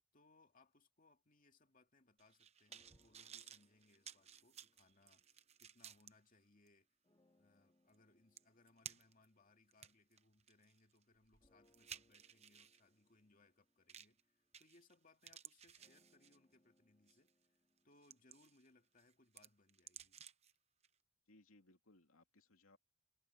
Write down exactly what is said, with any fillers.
तो आप उसको अपनी ये सब बातें बता सकते हैं, वो लोग भी समझेंगे इस बात को कि खाना कितना होना चाहिए। अ, अगर इन अगर हमारे मेहमान बाहर ही कार लेके घूमते रहेंगे तो फिर हम लोग साथ में कब बैठेंगे और शादी को एंजॉय कब करेंगे। तो ये सब बातें आप उससे शेयर करिए उनके प्रतिनिधि से, तो ज़रूर मुझे लगता है कुछ बात बन जाएगी। जी, जी, बिल्कुल, आपके सुझाव